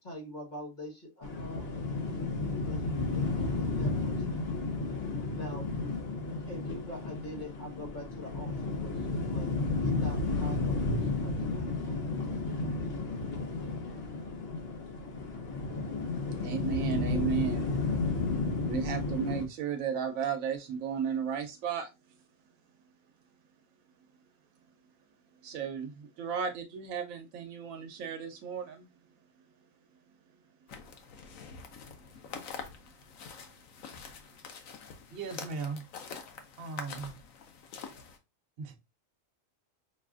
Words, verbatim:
tell you what validation um, now if you got I did it, I'll go back to the old situation, but it's not my Amen, amen. We have to make sure that our validation going in the right spot. So, Gerard, did you have anything you want to share this morning? Yes, ma'am. Um,